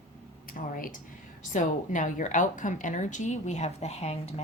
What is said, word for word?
All right. So now your outcome energy, we have the Hanged Man.